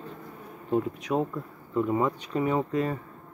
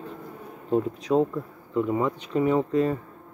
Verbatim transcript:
То ли пчелка, то ли маточка мелкая.